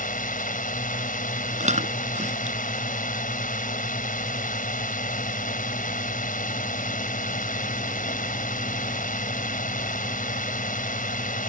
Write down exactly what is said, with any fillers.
(no speech)